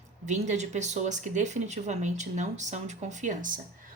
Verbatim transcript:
vinda de pessoas que definitivamente não são de confiança.